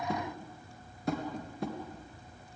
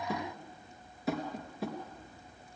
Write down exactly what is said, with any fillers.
(no speech)